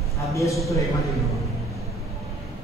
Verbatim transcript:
આ બે સૂત્રો એમાંથી લેવાનું.